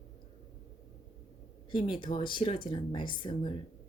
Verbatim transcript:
힘이 더 실어지는 말씀을